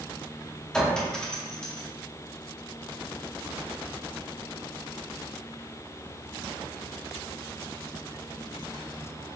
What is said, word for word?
(no speech)